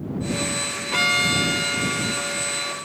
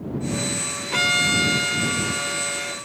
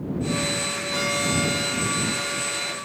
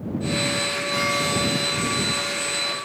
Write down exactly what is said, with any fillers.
(no speech)